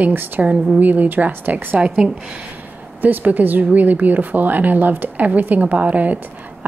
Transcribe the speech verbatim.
things turn really drastic. So I think this book is really beautiful and I loved everything about it.